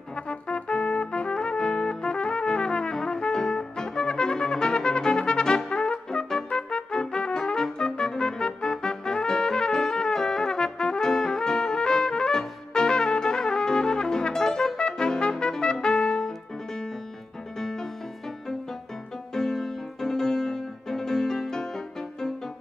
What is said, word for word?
(no speech)